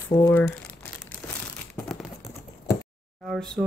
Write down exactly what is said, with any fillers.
four power source.